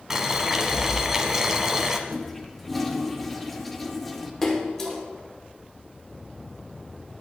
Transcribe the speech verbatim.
(no speech)